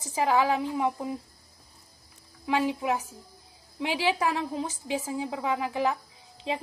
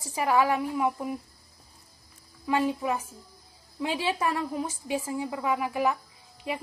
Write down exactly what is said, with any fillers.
secara alami maupun manipulasi. Media tanam humus biasanya berwarna gelap,